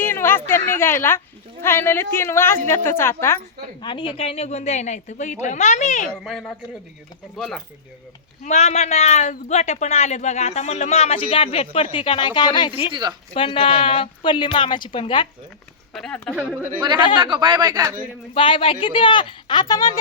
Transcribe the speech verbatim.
तीन वाजता निघायला फायनली तीन वाजल्यातच आता आणि हे काही निघून द्याय नाही तर बघितलं मामी बोला मामा ना गोट्या पण आलेत बघा आता म्हणलं मामाची गाठ भेट पडते का नाही काय माहिती पण पडली मामाची पण गाठ बाय बाय बाय बाय किती आता म्हणते